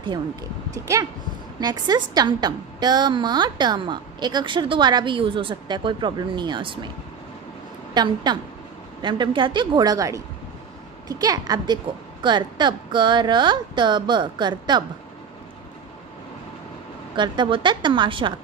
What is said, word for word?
थे उनके, ठीक है। नेक्स्ट इज टमटम, ट म ट म, एक अक्षर दोबारा भी यूज हो सकता है, कोई प्रॉब्लम नहीं है उसमें। टमटम, टमटम क्या होती है, घोड़ा गाड़ी, ठीक है। अब देखो करतब, कर तब, करतब, करतब होता है तमाशा,